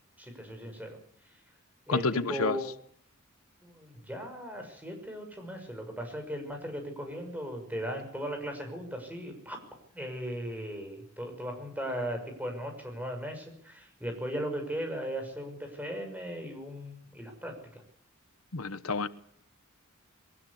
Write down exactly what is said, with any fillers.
si te soy sincero. Eh, ¿Cuánto tiempo llevas? tipo, ya siete, ocho meses. Lo que pasa es que el máster que estoy cogiendo te dan toda la clase junta, así, eh, to- toda junta tipo en ocho, o nueve meses. Y después ya lo que queda es hacer un T F M y, un, y las prácticas. Bueno, está bueno.